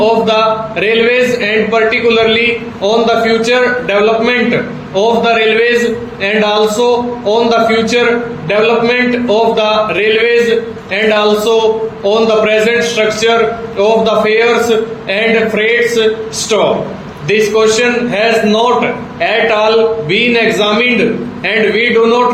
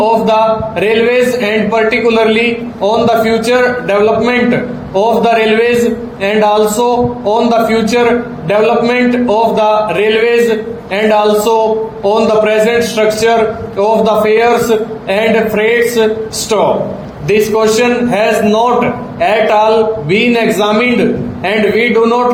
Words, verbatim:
of the railways and particularly on the future development of the railways and also on the future development of the railways and also on the present structure of the fares and freights stock. This question has not at all been examined and we do not